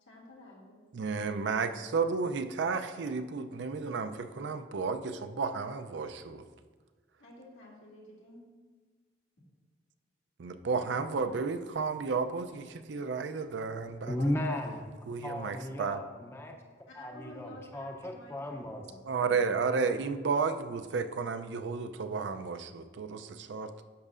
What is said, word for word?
اه، مگزا روحی تأخیری بود، نمیدونم، فکر کنم باگه، چون با همه وا شد. با هم وا ببین کامیاب بود، یکی دیر رای دادن، بعد من گویا مکس با کامیاب مکس علیرام چهار تاش با هم باز آره آره این باگ بود، فکر کنم یه دو تا با هم وا شد، درسته، چهار تا.